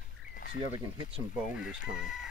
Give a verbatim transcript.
See how they can hit some bone this time.